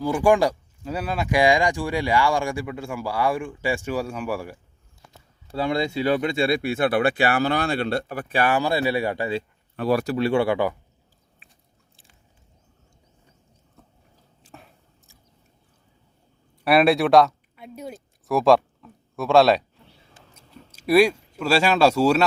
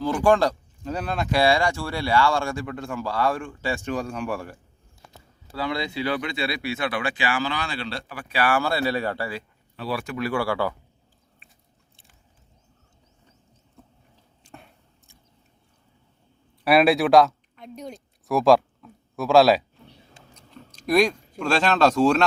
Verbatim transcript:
മുറുക്കമുണ്ട്. ഇത് തന്നെയാണ് കേര ചൂരല്ലേ, ആ വർഗത്തിൽപ്പെട്ടൊരു സംഭവം, ആ ഒരു ടേസ്റ്റ് പോലത്തെ സംഭവം അതൊക്കെ. അപ്പോൾ നമ്മൾ സിലോപ്പിയുടെ ചെറിയ പീസ് കേട്ടോ. ഇവിടെ ക്യാമറമാനൊക്കെ ഉണ്ട്. അപ്പോൾ ക്യാമറ എൻ്റെ കയ്യിൽ കേട്ടോ. ഇത് കുറച്ച് പുള്ളി കൊടുക്കാം കേട്ടോ. എങ്ങനെയുണ്ട് ചൂട്ടാ? സൂപ്പർ സൂപ്പർ അല്ലേ? ഈ പ്രദേശം കണ്ടോ, സൂര്യൻ